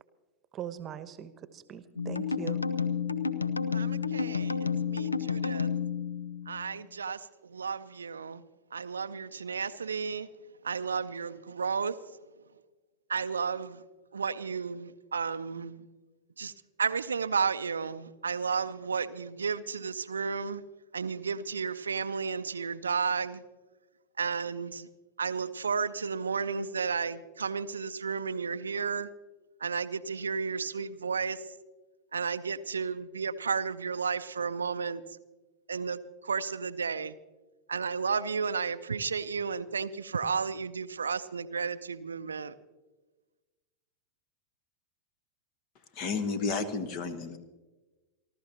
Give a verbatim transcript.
close mine so you could speak. Thank you. I'm okay. It's me, Judith. I just love you. I love your tenacity. I love your growth. I love what you, um, just everything about you. I love what you give to this room and you give to your family and to your dog. And I look forward to the mornings that I come into this room and you're here and I get to hear your sweet voice and I get to be a part of your life for a moment in the course of the day. And I love you and I appreciate you and thank you for all that you do for us in the gratitude movement. Hey, maybe I can join in.